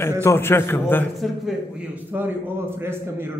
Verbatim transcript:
E, to čekam, da. Ove crkve je u stvari ova freska Mironova.